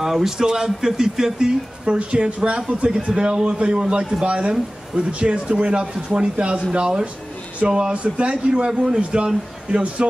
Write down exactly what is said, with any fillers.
Uh, we still have fifty fifty first chance raffle tickets available if anyone would like to buy them, with a chance to win up to twenty thousand dollars. So, uh, so thank you to everyone who's done, you know, so